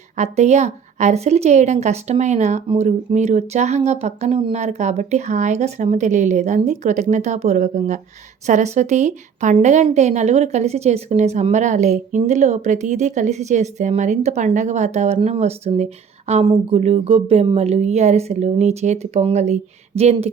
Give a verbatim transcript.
అత్తయ్య, అరిసెలు చేయడం కష్టమైన మురు మీరు ఉత్సాహంగా పక్కన ఉన్నారు కాబట్టి హాయిగా శ్రమ తెలియలేదు అంది కృతజ్ఞతాపూర్వకంగా. సరస్వతి, పండగంటే నలుగురు కలిసి చేసుకునే సంబరాలే. ఇందులో ప్రతిదీ కలిసి చేస్తే మరింత పండగ వాతావరణం వస్తుంది. ఆ ముగ్గులు, గొబ్బెమ్మలు, ఈ అరిసెలు, నీ చేతి పొంగలి, జయంతి